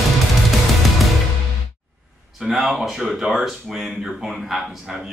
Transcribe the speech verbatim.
So now I'll show a D A R S when your opponent happens to have